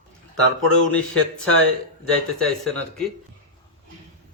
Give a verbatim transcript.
তারপরে উনি স্বেচ্ছায় যাইতে চাইছেন আর কি।